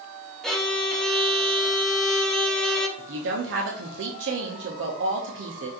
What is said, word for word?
If you don't have a complete change, you'll go all to pieces.